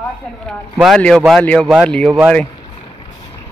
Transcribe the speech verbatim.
बाहर लियो बाहर लियो बाहर लियो बाहर